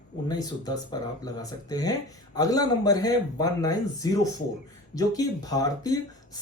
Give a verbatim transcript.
उन्नीस सौ दस पर आप लगा सकते हैं। अगला नंबर है उन्नीस सौ फोर, जो कि भारतीय